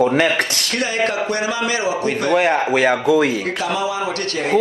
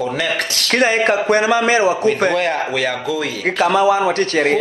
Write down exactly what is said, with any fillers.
connect kila eka kwena mamero wakupe with where we are going kama wan wateche